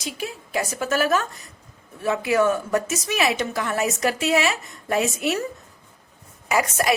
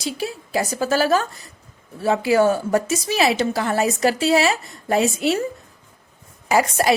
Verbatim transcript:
ठीक है, कैसे पता लगा? आपकी बत्तीसवीं आइटम कहाँ लाइज करती है? Lies in x